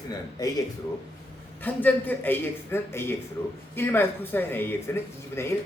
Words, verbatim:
는 에이엑스로 탄젠트 에이엑스는 에이엑스로 일 마이너스 코사인 에이엑스는 이분의 일